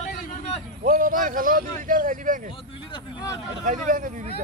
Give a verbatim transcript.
ও বাবা খেলা দুই লিটার খাইলি ব্যাঙে খাইলি ব্যাঙে দুই লিটার